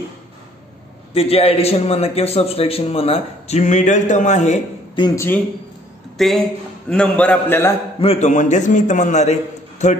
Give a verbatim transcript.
त्याची ऍडिशन म्हणा किंवा सबट्रॅक्शन म्हणा, जी मिडल टर्म आहे त्यांची ते नंबर आपल्याला मिळतो. म्हणजेच मी इथं म्हणणार आहे थर्टी